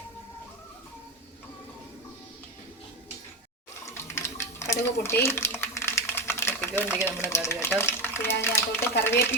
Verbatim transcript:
കടുക് പൊട്ടി പൊട്ടിക്കൊണ്ടിരിക്കുക നമ്മുടെ കടുക് കേട്ടോ. പിന്നെ അതിനകത്തോട്ട് കറിവേപ്പില